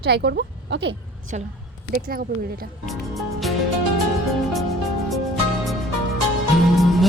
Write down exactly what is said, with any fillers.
Try করবো। ওকে চলো দেখতে থাকো পুরো ভিডিওটা।